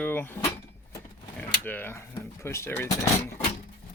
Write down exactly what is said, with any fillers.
and, uh, and pushed everything